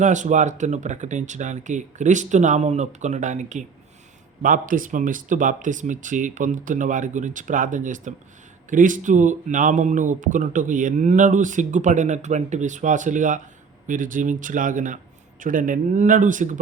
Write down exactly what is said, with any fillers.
సువార్తను ప్రకటించడానికి, క్రీస్తు నామమును ఒప్పుకొనడానికి బాప్తిస్మం ఇస్తూ బాప్తిస్మం ఇచ్చి పొందుతున్న వారి గురించి ప్రార్థన చేస్తాం. క్రీస్తు నామమును ఒప్పుకొనుటకు ఎన్నడూ సిగ్గుపడినటువంటి విశ్వాసులుగా మీరు జీవించలాగిన చూడండి, ఎన్నడూ సిగ్గుపడి